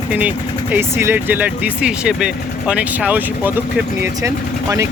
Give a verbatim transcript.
তিনি এই সিলেট জেলার ডিসি হিসেবে অনেক সাহসী পদক্ষেপ নিয়েছেন, অনেক